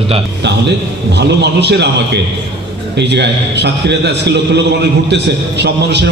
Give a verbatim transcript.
তাহলে ভালো মানুষের আমাকে এই জায়গায় সাতক্ষীরাতে আজকে লক্ষ লক্ষ মানুষ ঘুরতেছে, সব মানুষের